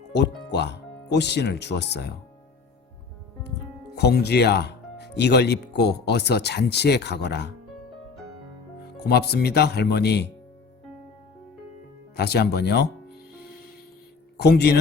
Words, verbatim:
옷과 꽃신을 주었어요. 공주야, 이걸 입고 어서 잔치에 가거라. 고맙습니다, 할머니. 다시 한번요. 공주는